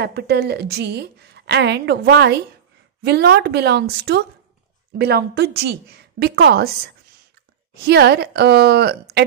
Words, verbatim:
capital G, and Y will not belongs to belong to G, because here uh, at